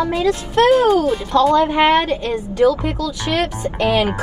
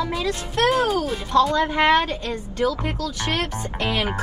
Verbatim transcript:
I made us food. All I've had is dill pickle chips and